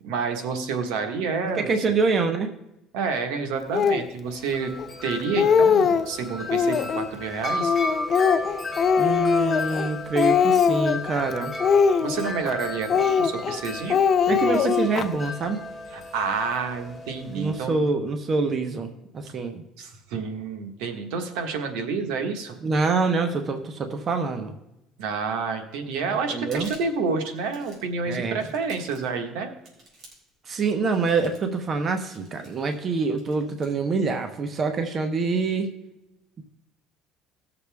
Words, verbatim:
Mas você usaria Porque é ela? questão de Você... olhão, né? É, exatamente. Você teria, então, segundo P C por quatro mil reais? Hum, creio que sim, cara. Você não melhoraria não, o seu PCzinho? É que meu P C já é bom, sabe? Ah, entendi. Não Então, sou, não sou liso, assim. sim, entendi. Então você tá me chamando de Lisa, é isso? Não, não, só tô, só tô falando. Ah, entendi. É, eu acho que é questão Entendeu? de gosto, né? Opiniões e É. preferências aí, né? Sim, não, mas é porque eu tô falando assim, cara. Não é que eu tô tentando me humilhar. Foi só questão de